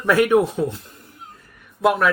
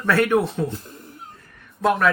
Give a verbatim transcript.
ไม่ดูบอกหน่อย